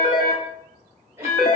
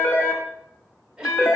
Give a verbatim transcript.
(no speech)